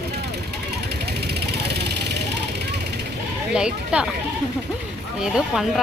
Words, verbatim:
லைட்டா ஏதோ பண்ற